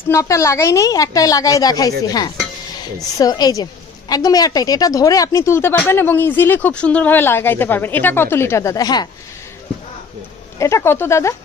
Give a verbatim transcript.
নবটা লাগাই নেই, একটাই লাগাই দেখাইছি। হ্যাঁ, সো এই যে একদম এয়ারটাইট, এটা ধরে আপনি তুলতে পারবেন এবং ইজিলি খুব সুন্দরভাবে লাগাইতে পারবেন। এটা কত লিটার দাদা? হ্যাঁ, এটা কত দাদা?